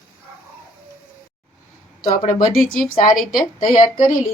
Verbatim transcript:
તો આપણે બધી ચિપ્સ આ રીતે તૈયાર કરી લીધી.